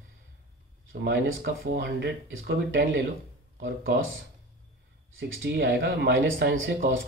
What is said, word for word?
so minus का four hundred, इसको भी टेन ले लो और कॉस सिक्सटी ही आएगा, माइनस साइन से कॉस